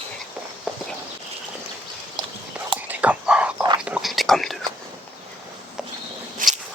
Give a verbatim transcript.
on peut compter comme un, comme on peut compter comme deux.